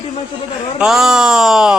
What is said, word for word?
Ah.